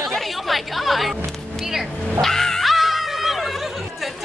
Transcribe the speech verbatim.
Oh my god. Peter. Ah!